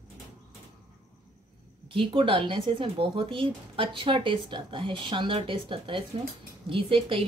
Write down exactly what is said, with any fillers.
घी को डालने से इसमें बहुत ही अच्छा टेस्ट आता है, शानदार टेस्ट आता है इसमें। घी से कई